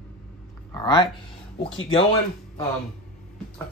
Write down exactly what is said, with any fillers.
All right, we'll keep going. Um,